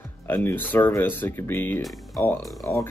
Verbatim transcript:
a new service. It could be all, all